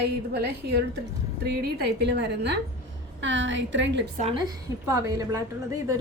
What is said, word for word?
ഇതുപോലെ ഈ ഒരു ത്രീ ഡി ടൈപ്പിൽ വരുന്ന ഇത്രയും ക്ലിപ്സാണ് ഇപ്പോൾ അവൈലബിൾ ആയിട്ടുള്ളത്. ഇതൊരു